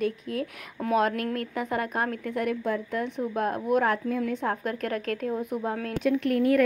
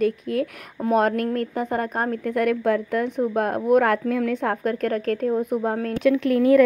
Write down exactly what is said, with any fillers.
देखिए मॉर्निंग में इतना सारा काम, इतने सारे बर्तन, सुबह वो रात में हमने साफ़ करके रखे थे, वो सुबह में किचन क्लीन ही